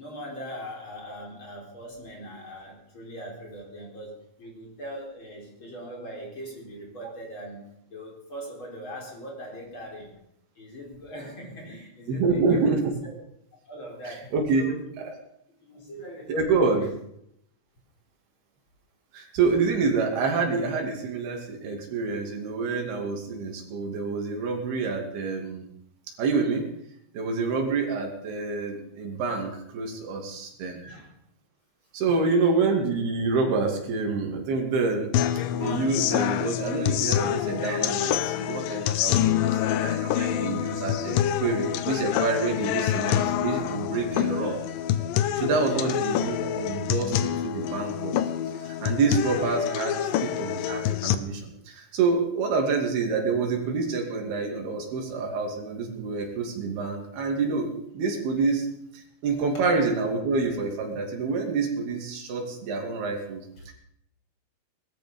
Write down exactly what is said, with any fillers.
No matter our, our, our force men are, are truly afraid of them, because you could tell a situation whereby a case will be reported and they will, first of all they will ask you what are they carrying? Is it is it A K forty-seven? All of that. So Okay, you see when they yeah, tell go you on. So the thing is that I had I had a similar s- experience. You know, when I was still in school, there was a robbery at. Um, are you with me? There was a robbery at uh, a bank close to us then. So you know when the robbers came, I think then they used uh, was I don't know if you heard of this uh, dynamite. What kind of how they use dynamite to start uh, wait, wait, this is where when they use cement to basically break the lock. So that was what they used to burst into the bank vault. And these robbers had state of the art ammunition. So what I'm trying to say is that there was a police checkpoint that you know that was close to our house. You know, these people were close to the bank, and you know, this police, in comparison, I will tell you for a fact that you know when these police shot their own rifles,